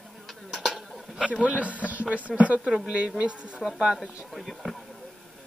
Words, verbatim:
Всего лишь восемьсот рублей вместе с лопаточкой.